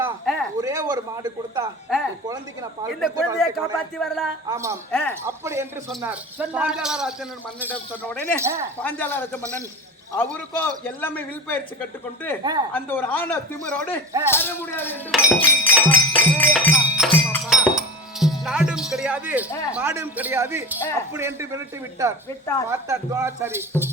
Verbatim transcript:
ஒரே ஒரு மாடு கொடுத்தா குழந்தைக்கு நான் பால் இந்த குழந்தையை காப்பாத்தி வரலாம். ஆமாம் அப்படி என்று சொன்னார். பாஞ்சாலராஜன் மன்னனிடம் சொன்ன உடனே பாஞ்சாலராஜ மன்னன் அவருக்கோ எல்லாமே வில் பயிற்சி கட்டுக்கொண்டு அந்த ஒரு ஆணை திமிரோடு தர முடியாது என்று நாடும் கிடையாது மாடும் கிடையாது அப்படி என்று விரட்டி விட்டார். விட்டார் பார்த்தார் துரோணாச்சாரி.